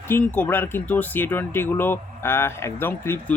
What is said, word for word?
king কোবরার কিন্তু C টোয়েন্টিগুলো একদম clip